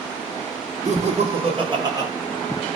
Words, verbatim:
(no speech)